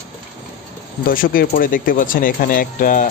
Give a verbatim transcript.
দর্শক এরপরে দেখতে পাচ্ছেন এখানে একটা